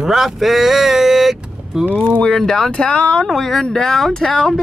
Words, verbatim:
Traffic! Ooh, we're in downtown. We're in downtown.